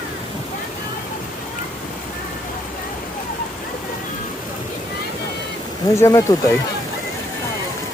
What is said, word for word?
No idziemy tutaj.